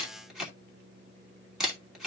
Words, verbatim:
(no speech)